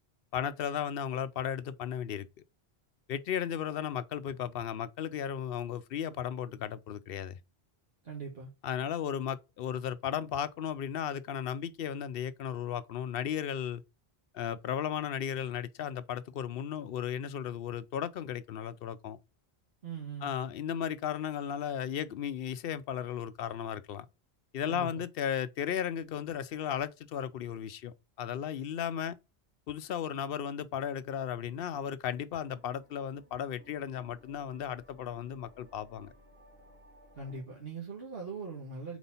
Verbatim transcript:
பணத்தில தான் வந்து அவங்களால படம் எடுத்து பண்ண வேண்டியிருக்கு. வெற்றி அடைஞ்ச பிறகு தானே மக்கள் போய் பார்ப்பாங்க. மக்களுக்கு யாரும் அவங்க ஃப்ரீயா படம் போட்டு காட்ட போறது கிடையாதே! கண்டிப்பா. அதனால ஒரு மக் ஒருத்தர் படம் பார்க்கணும் அப்டின்னா, அதுக்கான நம்பிக்கைய வந்து அந்த இயக்குனர் உருவாக்கணும். நடிகர்கள் அ பிரபலமான நடிகர்கள் நடிச்சா, அந்த படத்துக்கு ஒரு முன்னோ ஒரு என்ன சொல்றது? ஒரு தொடக்கம் கிடைக்கும். நல்ல தொடக்கம். ம், ஆ ம். இந்த மாரி காரணங்கள்னால இயக் மி இசையமைப்பாளர்கள் ஒரு காரணமா இருக்கலாம். இதெல்லாம் கண்டிப்பா. வந்து தெ திரையரங்குக்கு வந்து ரசிகர்கள அழைச்சிட்டு வரக்கூடிய ஒரு விஷயம். அதெல்லாம் இல்லாம, புதுசா ஒரு நபர் வந்து படம் எடுக்குறாரு அப்டின்னா, அவரு கண்டிப்பா அந்த படத்துல வந்து படம் வெற்றி அடைஞ்சா மட்டும் தான் வந்து அடுத்த படம் வந்து மக்கள் பார்ப்பாங்க. கண்டிப்பா. நீங்க சொல்றது அதுவும் ஒரு நல்ல